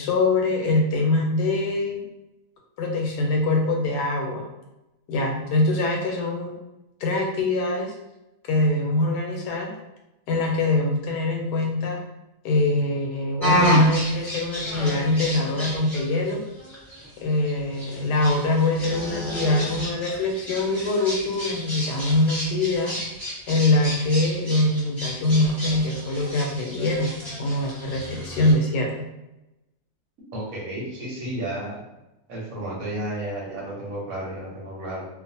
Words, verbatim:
sobre el tema de protección de cuerpos de agua. Ya, entonces tú sabes que son tres actividades que debemos organizar en las que debemos tener en cuenta, eh, una debe ser una actividad integradora con hielo, eh, la otra puede ser una actividad como de reflexión y por último necesitamos una actividad en la que los muchachos muestren qué fue lo que aprendieron, como una reflexión de cierre. Ok, sí, sí, ya el formato ya, ya, ya lo tengo claro, ya lo tengo claro.